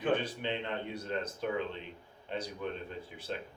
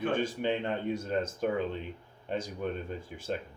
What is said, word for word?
You right. just may not use it as thoroughly as you would if it's your second